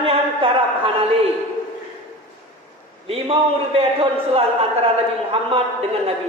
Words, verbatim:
Karab Hanali lima ribu tahun selang antara Nabi Muhammad dengan Nabi